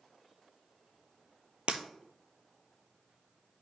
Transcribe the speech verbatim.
(no speech)